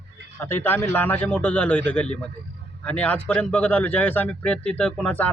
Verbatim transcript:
आता इथं आम्ही लहानाचे मोठं झालो इथं गल्लीमध्ये, आणि आजपर्यंत बघत आलो ज्यावेळेस आम्ही प्रेत तिथं कुणाचा